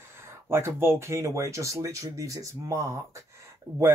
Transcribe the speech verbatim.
like a volcano where it just literally leaves its mark, where